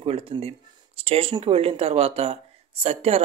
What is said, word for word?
వెళుతుంది. స్టేషన్కి వెళ్ళిన తర్వాత సత్య